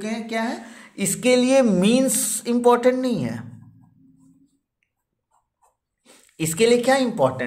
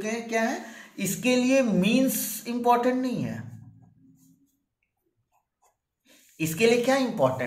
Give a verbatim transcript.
क्या है, इसके लिए मीन्स इंपॉर्टेंट नहीं है, इसके लिए क्या इंपॉर्टेंट